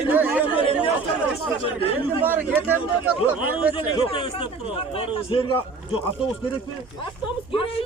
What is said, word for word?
Serga, yok, avtobus gerek mi? Avtobus gerek.